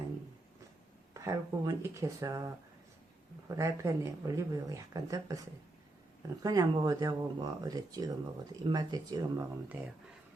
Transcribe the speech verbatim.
팔, 구 분 익혀서 프라이팬에 올리브유가 약간 덮었어요. 그냥 먹어도 되고 뭐 어디 찍어 먹어도 입맛에 찍어 먹으면 돼요.